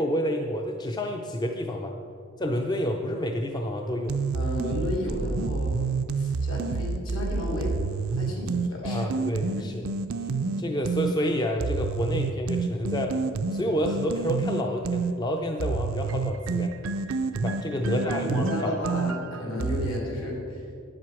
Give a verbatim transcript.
我问了英国，只上几个地方吧，在伦敦有，不是每个地方好像都有。嗯，伦敦有，然后其他其他地方我也不太清楚。啊，对，是这个，所以所以啊，这个国内片就只能在，所以我很多时候看老的片，老的片在网上比较好找资源，把这个哪吒网上找。